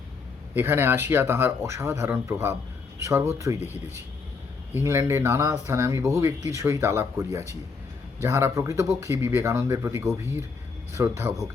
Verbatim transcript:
এখানে আসিয়া তাহার অসাধারণ প্রভাব সর্বত্রই দেখিতেছি। ইংল্যান্ডে নানা স্থানে আমি বহু ব্যক্তির সহিত আলাপ করিয়াছি, যাহারা প্রকৃতপক্ষে বিবেকানন্দের প্রতি গভীর শ্রদ্ধা ও ভক্তি